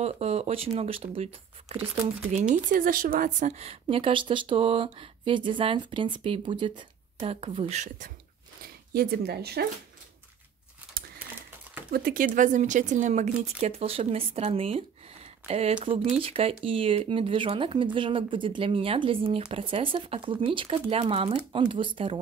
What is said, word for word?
очень много что будет крестом в две нити зашиваться. Мне кажется, что весь дизайн, в принципе, и будет так вышит. Едем дальше. Вот такие два замечательные магнитики от волшебной страны. Клубничка и медвежонок. Медвежонок будет для меня, для зимних процессов, а клубничка для мамы. Он двусторонний.